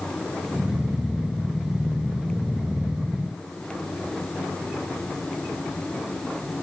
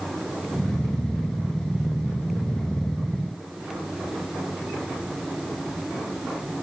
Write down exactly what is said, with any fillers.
(no speech)